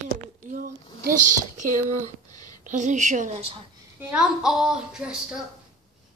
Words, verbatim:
you know, this camera doesn't show that time. And I'm all dressed up.